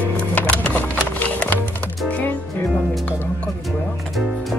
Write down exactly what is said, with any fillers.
이렇게 일반 밀가루 한 컵이고요.